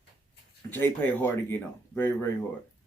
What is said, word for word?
Jay played hard to get on. Very, very hard.